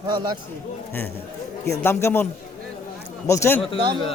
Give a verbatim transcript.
হ্যাঁ, দাম কেমন বলছেন?